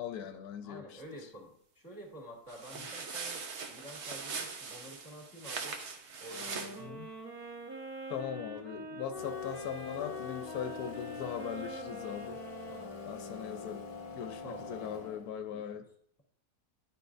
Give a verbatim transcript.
Al yani bence. Aynen öyle yapalım. Şöyle yapalım hatta ben bir tane İran kardeşim onları sana atayım abi. Tamam abi. WhatsApp'tan sen bana at. Yine müsait olduğumuzda haberleşiriz abi. Ben sana yazarım. Görüşmek üzere abi. Bay bay.